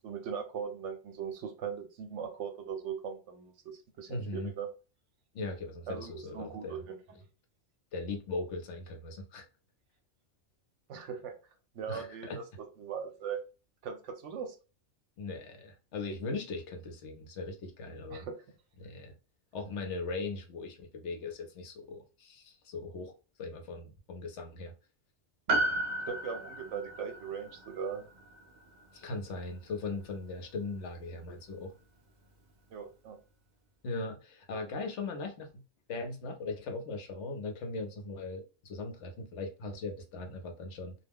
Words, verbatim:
so mit den Akkorden, wenn so ein Suspended sieben Akkord oder so kommt, dann ist das ein bisschen mhm. schwieriger. Ja, okay, aber sonst also, hättest du so gut der, der Lead Vocal sein können, weißt du? Ja, nee, das, das war es, ey. Kannst, kannst du das? Nee, also ich wünschte, ich könnte singen, das wäre richtig geil, aber nee. Auch meine Range, wo ich mich bewege, ist jetzt nicht so, so hoch, sag ich mal, von, vom Gesang her. Ich glaube, wir haben ungefähr die gleiche Range sogar. Das kann sein, so von, von der Stimmlage her meinst du auch? Jo, ja. Ja, aber geil, schau mal nach, nach Bands nach, oder ich kann auch mal schauen und dann können wir uns nochmal zusammentreffen. Vielleicht hast du ja bis dahin einfach dann schon